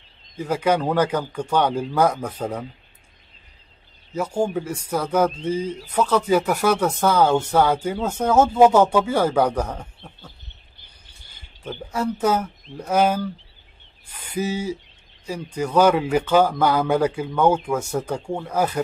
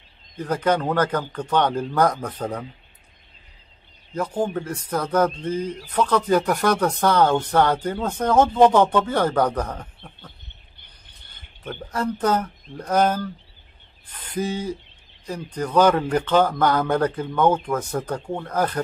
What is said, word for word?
إذا كان هناك انقطاع للماء مثلا يقوم بالاستعداد لي فقط يتفادى ساعة أو ساعتين وسيعود الوضع طبيعي بعدها. طيب أنت الآن في انتظار اللقاء مع ملك الموت وستكون آخر